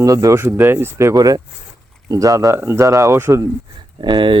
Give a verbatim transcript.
মধ্যে ওষুধ দেয় স্প্রে করে। যারা যারা ওষুধ